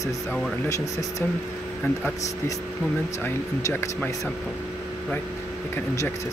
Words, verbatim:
This is our elution system, and at this moment I'll inject my sample, right? We can inject it